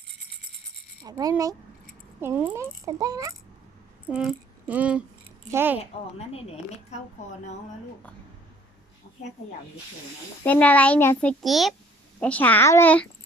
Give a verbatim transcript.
แบบนี้ไหมอย่างนี้ไหมจะได้ละอืมอืมแค่ออกนะเนี่ยเดี๋ยวเม็ดเข้าคอน้องแล้วลูกเอาแค่ขยับเฉยๆนะเป็นอะไรเนี่ยสกิปแต่เช้าเลย